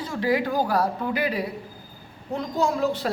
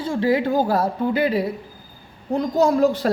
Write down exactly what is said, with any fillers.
जो डेट होगा today date, उनको हम लोग